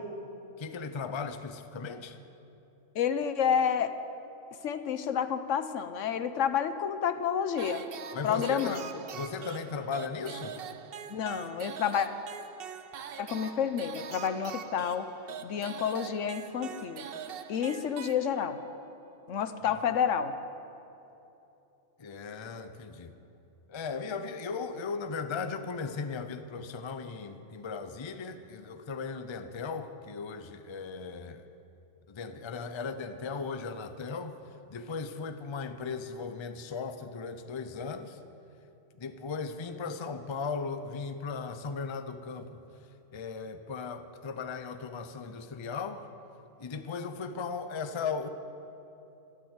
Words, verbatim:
O que, que ele trabalha especificamente? Ele é cientista da computação, né? Ele trabalha com tecnologia, Mas programando. Você, você também trabalha nisso? Não, eu trabalho como enfermeira. Eu trabalho no hospital de oncologia infantil e cirurgia geral, um hospital federal. É, entendi. É, minha, eu, eu, na verdade, eu comecei minha vida profissional em, em Brasília. Eu trabalhei no Dentel, que hoje é, era, era Dentel, hoje é Anatel. Depois fui para uma empresa de desenvolvimento de software durante dois anos. Depois vim para São Paulo, vim para São Bernardo do Campo é, para trabalhar em automação industrial. E depois eu fui para essa